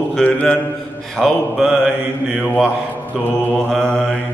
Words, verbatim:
حبين وحده هاي